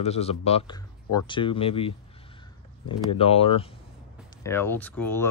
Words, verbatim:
This is a buck or two, maybe, maybe a dollar. Yeah, old school.